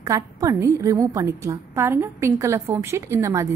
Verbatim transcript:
Cut பண்ணி remove பண்ணிக்கலாம். பாருங்க பிங்க் கலர் ஃபோம் ஷீட் இந்த மாதிரி